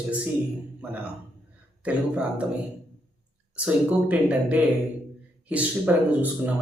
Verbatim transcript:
వచ్చేసి మన తెలుగు ప్రాంతమే. సో ఇంకొకటి ఏంటంటే హిస్టరీ పరంగా చూసుకున్నాం